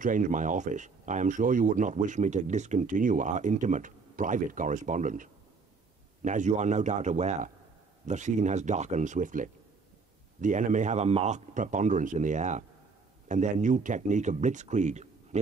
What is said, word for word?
change my office, I am sure you would not wish me to discontinue our intimate, private correspondence. As you are no doubt aware, the scene has darkened swiftly. The enemy have a marked preponderance in the air, and their new technique of blitzkrieg